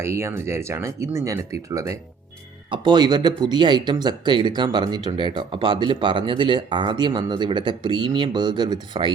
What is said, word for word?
Try ചെയ്യാമെന്ന് വിചാരിച്ചാണ് ഇന്ന് ഞാൻ എത്തിയിട്ടുള്ളത്. അപ്പോൾ ഇവരുടെ പുതിയ ഐറ്റംസ് ഒക്കെ എടുക്കാൻ പറഞ്ഞിട്ടുണ്ട് കേട്ടോ. അപ്പോൾ അതിൽ പറഞ്ഞതിൽ ആദ്യം വന്നത് ഇവിടുത്തെ പ്രീമിയം ബർഗർ വിത്ത് ഫ്രൈ